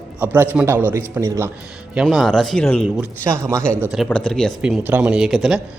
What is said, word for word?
அப்ராக்சிமேட்டாக அவ்வளோ ரீச் பண்ணியிருக்கலாம். ஏன்னா ரசிகர்கள் உற்சாகமாக இந்த திரைப்படத்திற்கு எஸ்பி முத்துராமன் இயக்கத்தில்